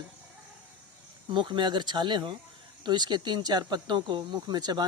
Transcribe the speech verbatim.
मुख में अगर छाले हों तो इसके तीन चार पत्तों को मुख में चबाना